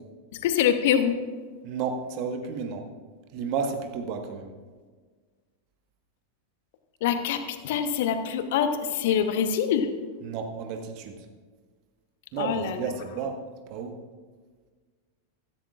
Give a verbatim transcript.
Est-ce que c'est le Pérou? Non, ça aurait pu, mais non. Lima, c'est plutôt bas quand même. La capitale, c'est la plus haute, c'est le Brésil? Non, en altitude. Non, oh là là. C'est bas, c'est pas haut.